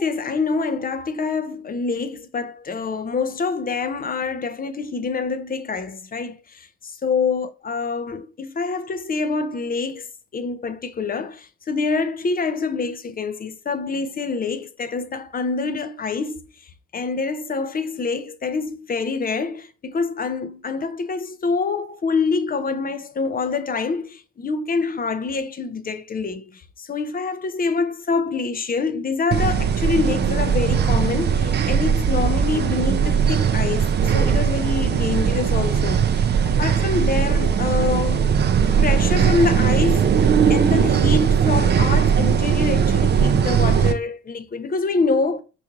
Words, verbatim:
Yes, I know Antarctica have lakes, but uh, most of them are definitely hidden under thick ice, right? So, um, if I have to say about lakes in particular, so there are three types of lakes we can see: subglacial lakes, that is the under the ice, and there are surface lakes, that is very rare because un- Antarctica is so fully covered by snow all the time, you can hardly actually detect a lake. So if I have to say about subglacial, these are the actually lakes that are very common and it's normally beneath the thick ice. So it is very dangerous also. Apart from them, uh, pressure from the ice and the heat from Earth's interior actually keep the water liquid because we know